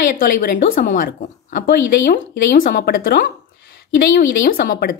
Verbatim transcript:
ஆயத்தொலைவு ரெண்டும் சமமாக இருக்கும். அப்போ இதையும் இதையும் சமப்படுத்துகிறோம், இதையும் இதையும் சமப்படுத்து.